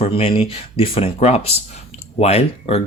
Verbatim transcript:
for many different crops, while organic